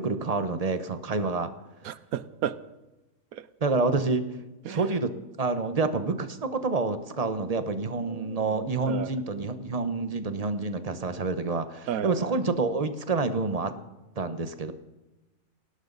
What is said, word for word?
変わるので、その会話が。だから私、正直言うと、あの、で、やっぱ昔の言葉を使うので、やっぱり日本の、日本人と日本、日本人と日本人のキャスターが喋るときは、やっぱりそこにちょっと追いつかない部分もあったんですけど、